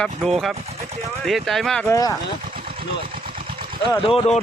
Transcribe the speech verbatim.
ครับดูครับดีใจมากเลยอ่ะเออดูดู